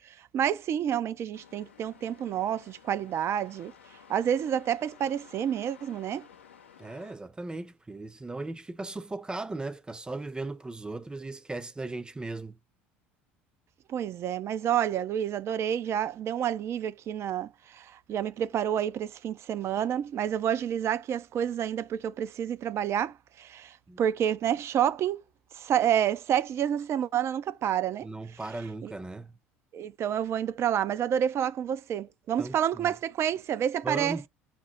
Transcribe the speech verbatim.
Mas sim, realmente a gente tem que ter um tempo nosso de qualidade, às vezes até para espairecer mesmo, né? É, exatamente, porque senão a gente fica sufocado, né? Fica só vivendo para os outros e esquece da gente mesmo. Pois é, mas olha, Luiz, adorei, já deu um alívio aqui na, já me preparou aí para esse fim de semana, mas eu vou agilizar aqui as coisas ainda porque eu preciso ir trabalhar, porque, né, shopping, sa- é, sete dias na semana nunca para, né? Não para nunca, né? Então eu vou indo para lá, mas eu adorei falar com você. Vamos Então, falando com tá. mais frequência, vê se Vamos, aparece.